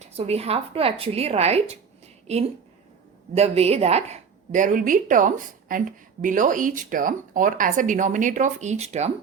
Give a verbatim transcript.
So we have to actually write in the way that there will be terms, and below each term or as a denominator of each term,